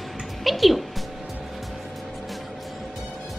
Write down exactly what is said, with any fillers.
Thank you.